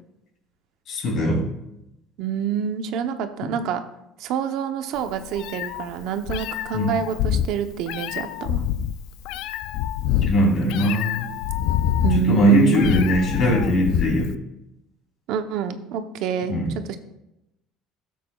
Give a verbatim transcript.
うーん、知らなかった。なんか、想像の層がついてるから、なんとなく考え事してるってイメージあったわ。違うんだよな。うーちょっとまあ YouTube でん。ね、調べてみるといいよ。うんうん。オッケー。ちょっうん。と